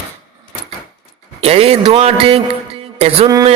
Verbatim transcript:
এই দোয়াটি এজন্য